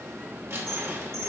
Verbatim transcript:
(no speech)